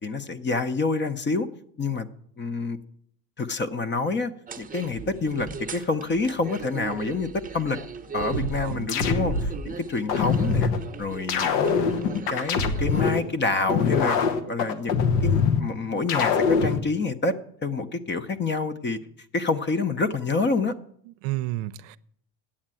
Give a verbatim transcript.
thì nó sẽ dài dôi ra một xíu, nhưng mà, ừm, thực sự mà nói á, những cái ngày Tết dương lịch thì cái không khí không có thể nào mà giống như Tết âm lịch ở Việt Nam mình được, đúng hông? Những cái truyền thống nè, rồi cái cây mai, cây đào hay là, gọi là, những cái m mỗi nhà sẽ có trang trí ngày Tết theo một cái kiểu khác nhau thì cái không khí đó mình rất là nhớ luôn đó. Ừm.